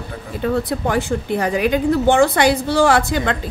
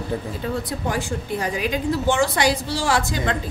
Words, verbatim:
এটা হচ্ছে পঁয়ষট্টি হাজার। এটা কিন্তু বড় সাইজগুলো আছে, বাট